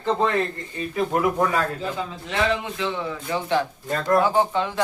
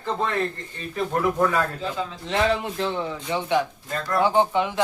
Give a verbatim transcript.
કે ભાઈ એ તો ભડું ફોન નાખે લે હું જવતા કરું